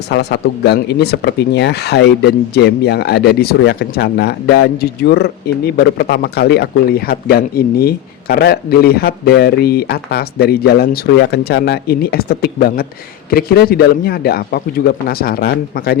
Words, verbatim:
salah satu gang. Ini sepertinya hidden gem yang ada di Surya Kencana. Dan jujur ini baru pertama kali aku lihat gang ini, karena dilihat dari atas, dari jalan Surya Kencana, ini estetik banget. Kira-kira di dalamnya ada apa? Aku juga penasaran. Makanya